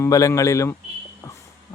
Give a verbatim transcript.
അമ്പലങ്ങളിലും